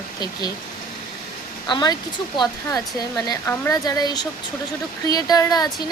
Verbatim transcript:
থেকে। আমার কিছু কথা আছে, মানে আমরা যারা এইসব ছোট ছোট ক্রিয়েটাররা আছি না,